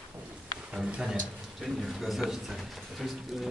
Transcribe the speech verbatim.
Pytanie. W zasadzie tak.